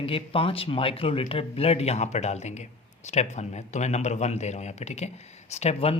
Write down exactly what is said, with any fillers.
देंगे पाँच microlitre blood यहाँ पर डाल देंगे स्टेप वन में। तो मैं नंबर वन दे रहा हूँ यहाँ पे, ठीक है। Step one